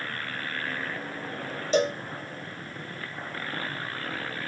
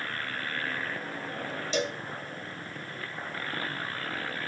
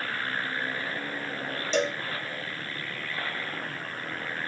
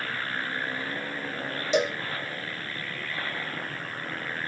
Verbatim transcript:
(no speech)